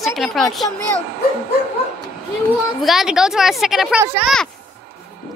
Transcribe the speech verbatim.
Second approach. We gotta go to our second approach. Ah!